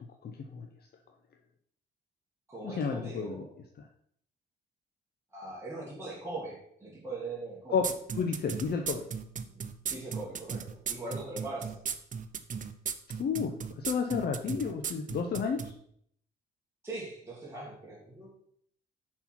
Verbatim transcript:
Un poquito buonista con él. ¿Cómo se llama el equipo que está? Ah, era un equipo de Kobe. El equipo de Kobe. Oh, tú dices, dices el Kobe. Dice Kobe, correcto. Y jugaron contra el Barça. Uh, eso va a ser ratillo, ¿dos, tres años? Sí, dos, tres años, creo.